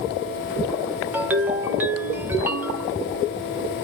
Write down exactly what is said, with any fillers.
(no speech)